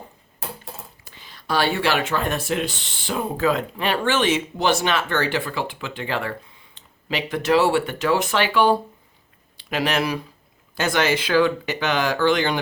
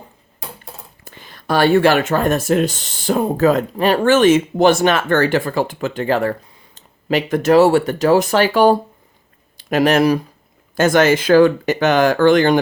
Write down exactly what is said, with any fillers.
Uh, you got to try this. It is so good. And it really was not very difficult to put together. Make the dough with the dough cycle. And then, as I showed uh, earlier in the